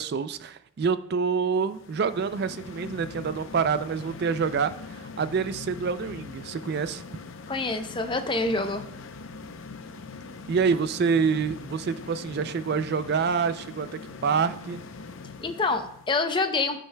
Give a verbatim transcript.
Souls. E eu tô jogando recentemente, né? Tinha dado uma parada, mas voltei a jogar a D L C do Elden Ring. Você conhece? Conheço, eu tenho o jogo. E aí, você, você tipo assim, já chegou a jogar? Chegou até que parte? Então, eu joguei um